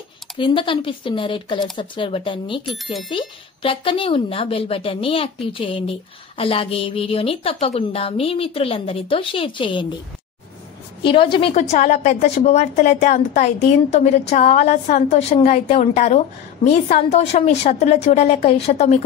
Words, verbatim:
క్రింద కనిపిస్తున్న red colour subscribe button ని క్లిక్ చేసి ప్రక్కనే ఉన్న బెల్ బటన్ ని యాక్టివ్ చేయండి. అలాగే వీడియోని తప్పకుండా మీ మిత్రులందరితో షేర్ చేయండి. ఈ రోజు మీకు చాలా పెద్ద శుభవార్తలు అయితే అందుతాయి. దీంతో మీరు చాలా సంతోషంగా అయితే ఉంటారు. మీ సంతోషం మీ శత్రులు చూడలేక ఈర్ష్యతో మీకు